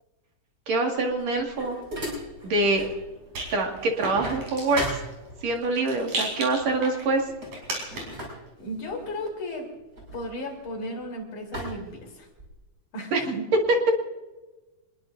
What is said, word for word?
¿Qué va a ser un elfo de tra- que trabaja en Hogwarts siendo libre? O sea, ¿qué va a hacer después? Yo creo que podría poner una empresa de limpieza.